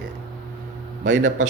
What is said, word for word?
May napas